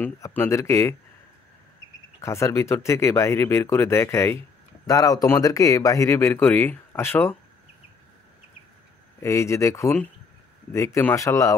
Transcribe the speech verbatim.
আপনাদেরকে খাঁচার ভিতর থেকে বাহিরে বের করে দেখাই। দাঁড়াও তোমাদেরকে বাহিরে বের করি, আসো। এই যে দেখুন, দেখতে মাশাআল্লাহ